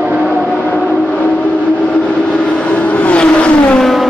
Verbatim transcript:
(no speech)